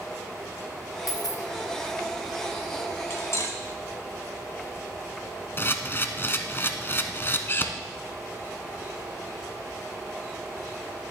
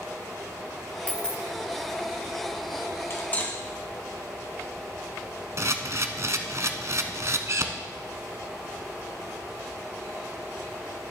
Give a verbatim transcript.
(no speech)